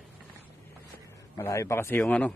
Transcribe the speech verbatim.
Malayo pa kasi yung ano,